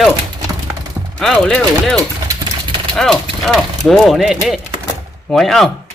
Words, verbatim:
เร็วเอ้าเร็วเร็วเอ้าเอ้าโบนี่นี่หวยเอ้า